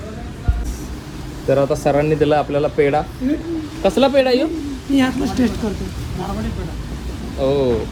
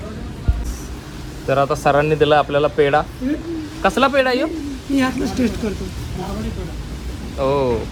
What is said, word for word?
तर आता सरांनी दिला आपल्याला पेढा. कसला पेढा येऊ मी आतच टेस्ट करतो. ओ